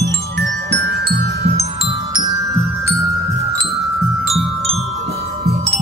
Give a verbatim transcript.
(no speech)